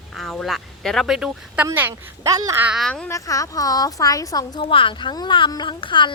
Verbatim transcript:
เอาละเดี๋ยวเราไปดูตำแหน่งด้านหลังนะคะพอไฟส่องสว่างทั้งลำทั้งคัน